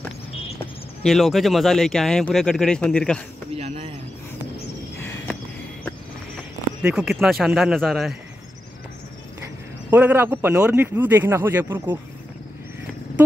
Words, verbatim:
ये लोग हैं जो मज़ा लेके आए हैं पूरे गढ़ गणेश मंदिर का। अभी जाना है। देखो कितना शानदार नज़ारा है। और अगर आपको पैनोरमिक व्यू देखना हो जयपुर को